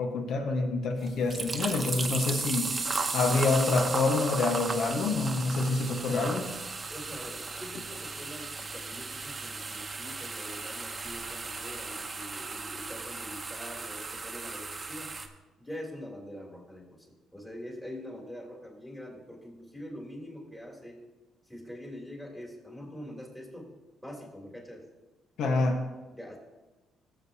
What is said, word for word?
ocultar con intentar fingir hasta el final. Entonces no sé si habría otra forma de abordarlo, no sé si se puede algo. Ya es una bandera roja de por sí. O sea, es, hay una bandera roja bien grande, porque inclusive lo mínimo que hace, si es que a alguien le llega, es, amor, ¿tú me mandaste esto? Básico, ¿me cachas? Claro. Ya,